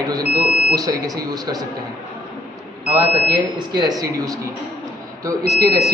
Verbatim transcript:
Hydrogen को उस तरीके से यूज़ कर सकते हैं। अब बात आती है इसके रेसिड्यूज़ की। तो इसके